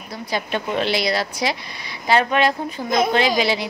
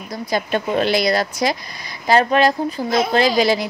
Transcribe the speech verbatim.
একদম চাপটা পুরো লেগে যাচ্ছে। তারপর এখন সুন্দর করে বেলে নিচ্ছি।